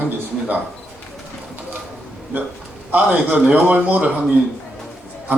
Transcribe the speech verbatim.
한 게 있습니다. 안에 그 내용을 뭐를 하니